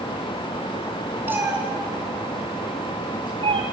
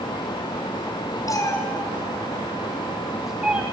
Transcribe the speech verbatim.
(no speech)